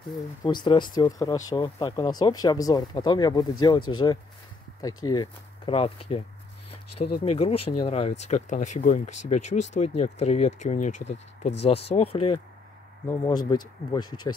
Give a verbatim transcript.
Пусть растет хорошо. Так, у нас общий обзор. Потом я буду делать уже такие краткие. Что тут мне груша не нравится. Как-то она фиговенько себя чувствует. Некоторые ветки у нее что-то подзасохли. Но, может быть, большая часть